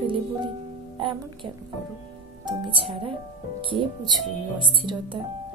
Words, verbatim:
পেলে বলি, এমন কেন করো? তুমি ছাড়া কে বুঝবে এই অস্থিরতা?